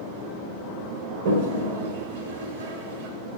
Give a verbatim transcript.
(no speech)